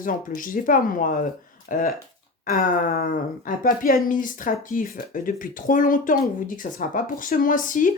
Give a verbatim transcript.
exemple, je ne sais pas moi, euh, un, un papier administratif depuis trop longtemps, on vous dit que ça ne sera pas pour ce mois-ci,